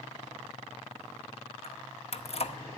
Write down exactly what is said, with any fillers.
(no speech)